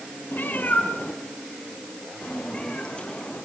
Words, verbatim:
(no speech)